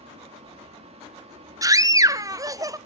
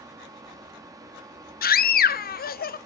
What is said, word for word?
(no speech)